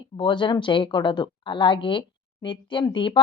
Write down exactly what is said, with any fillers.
భోజనం చేయకూడదు. అలాగే నిత్యం దీప